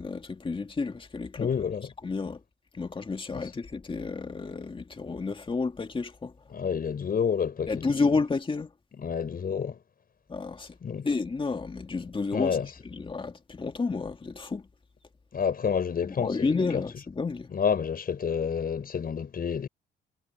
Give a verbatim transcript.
dans des trucs plus utiles, parce que les clopes, Oui, euh, voilà. c'est combien? euh, Moi, quand je me suis arrêté, c'était euh, huit euros, neuf euros le paquet, je crois. Ah, il est à douze euros là le Et à paquet. douze euros le paquet, là? Ouais, douze euros. Alors, c'est Donc, énorme, mais juste douze euros, ça, ouais, c'est- j'aurais arrêté depuis longtemps, moi, vous êtes fous. ah, après, moi j'ai des Vous plans, me c'est j'ai des ruinez, là, cartouches. c'est dingue. Non, mais j'achète, euh, tu sais, dans d'autres pays,